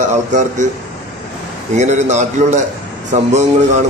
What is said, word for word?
ആൾക്കാർക്ക് ഇങ്ങനൊരു നാട്ടിലുള്ള സംഭവങ്ങൾ കാണും